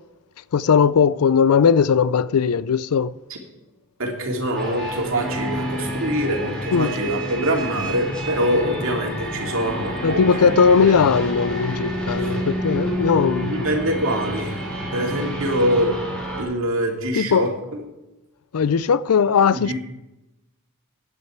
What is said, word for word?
che costano poco, normalmente sono a batteria, giusto? Perché sono molto facili da costruire, molto Mm. facili da programmare, però ovviamente ci sono. Ma tipo che autonomia hanno circa? Effettivamente, no, Dipende quali. Per esempio il tipo G-Shock. ah, G-Shock, ah sì, G-